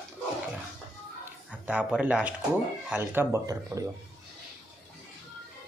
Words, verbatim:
तापर लास्ट को हल्का बटर पड़ो।